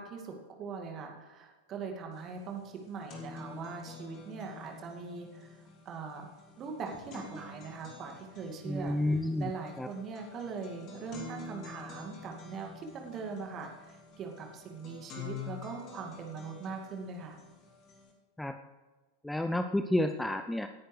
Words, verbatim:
ที่สุดขั้วเลยค่ะก็เลยทำให้ต้องคิดใหม่นะคะว่าชีวิตเนี่ยอาจจะมีเอ่อรูปแบบที่หลากหลายนะคะกว่าที่เคยอืเชื่อมหลายๆคนครับเนี่ยก็เลยเริ่มตั้งคำถามกับแนวคิดเดิมๆอะค่ะเกี่ยวกับสิ่งมีชีวิตแล้วก็ความเป็นมนุษย์มากขึ้นด้วยค่ะ ครับแล้วนักวิทยาศาสตร์เนี่ย